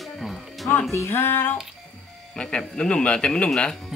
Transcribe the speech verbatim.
ทอดตีห้าแล้วมันแบบนุ่มๆนะแต่ไม่นุ่มนะ